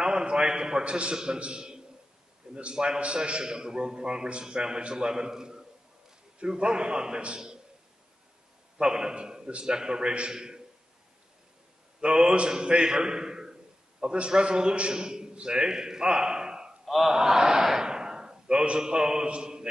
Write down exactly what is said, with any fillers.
I invite the participants in this final session of the World Congress of Families eleven to vote on this covenant, this declaration. Those in favor of this resolution say aye. Aye. Those opposed, nay.